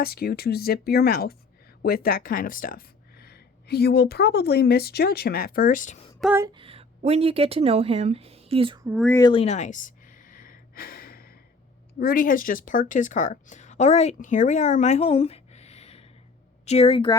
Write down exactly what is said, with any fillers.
ask you to zip your mouth with that kind of stuff. You will probably misjudge him at first, but when you get to know him, he's really nice. Rudy has just parked his car. All right, here we are, my home. Jerry grabbed